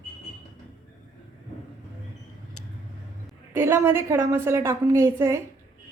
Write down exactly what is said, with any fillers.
तेलामध्ये खडा मसाला टाकून घ्यायचा आहे.